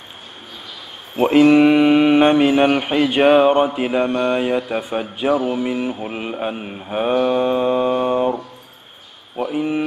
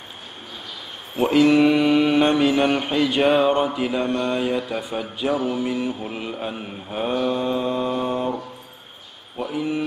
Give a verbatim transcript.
وإن من الحجارة لما يتفجر منه الأنهار وإن